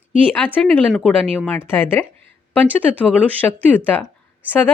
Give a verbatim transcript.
ಈ ಆಚರಣೆಗಳನ್ನು ಕೂಡ ನೀವು ಮಾಡ್ತಾ ಇದ್ದರೆ ಪಂಚತತ್ವಗಳು ಶಕ್ತಿಯುತ ಸದಾ